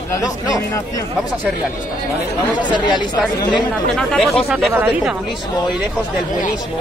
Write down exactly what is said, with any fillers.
La discriminación. No, vamos a ser realistas, ¿vale? Vamos a ser realistas, lejos, lejos del populismo y lejos del buenismo.